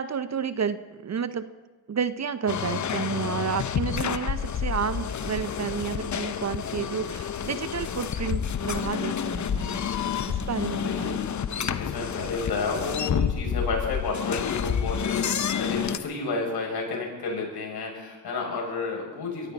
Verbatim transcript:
थोड़ी-थोड़ी गल मतलब गलतियाँ करता है इसमें और आपकी नज़र में ना सबसे आम गलतफ़हमियाँ फिर भी कौन-सी है जो डिजिटल फुटप्रिंट बढ़ा देती है? इस बारे में बताइए। जैसे मैंने पहले बताया वो चीज़ है वाई-फाई पासवर्ड की वो बहुत ज़रूरी है। फ्री वाई-फाई है, कनेक्ट कर लेते हैं, है ना? और वो चीज़